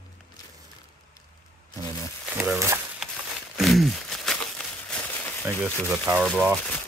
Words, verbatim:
I don't know, whatever. I think this is a power block.